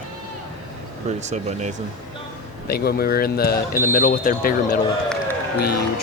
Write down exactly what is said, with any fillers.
Great said by Nathan. I think when we were in the in the middle with their bigger middle, we